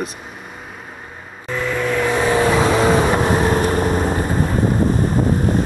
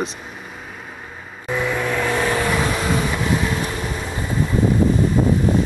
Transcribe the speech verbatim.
is.